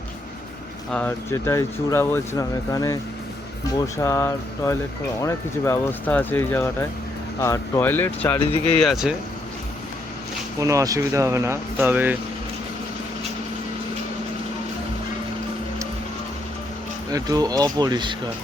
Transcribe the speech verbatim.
আর যেটাই চূড়া বলছিলাম, এখানে বসার, টয়লেট, অনেক কিছু ব্যবস্থা আছে এই জায়গাটায়। আর টয়লেট চারিদিকেই আছে, কোনো অসুবিধা হবে না। তবে একটু অপরিষ্কার।